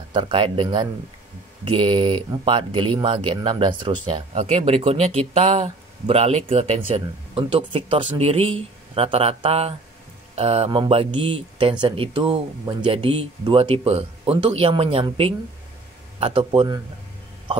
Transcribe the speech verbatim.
terkait dengan G empat, G lima, G enam dan seterusnya. Oke, berikutnya kita beralih ke tension. Untuk Victor sendiri rata-rata uh, membagi tension itu menjadi dua tipe. Untuk yang menyamping ataupun